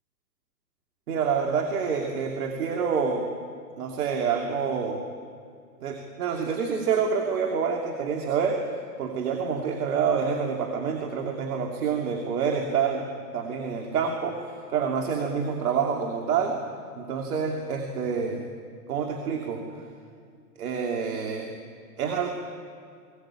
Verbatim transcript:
Mira, la verdad que eh, prefiero, no sé, algo de- bueno, si te soy sincero, creo que voy a probar esta experiencia a ver, porque ya como estoy encargado de jefe de departamento, creo que tengo la opción de poder estar también en el campo, claro, no haciendo el mismo trabajo como tal. Entonces, este, ¿cómo te explico? Eh, es algo